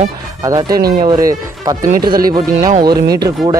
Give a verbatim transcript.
அதாட்டு நீங்கள் ஒரு பத்து மீட்டர் தள்ளி போட்டிங்கன்னா ஒரு மீட்ரு கூட